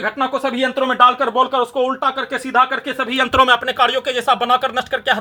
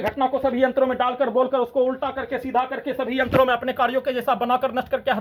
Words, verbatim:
घटना को सभी यंत्रों में डालकर बोलकर उसको उल्टा करके सीधा करके सभी यंत्रों में अपने कार्यों के जैसा बनाकर नष्ट करके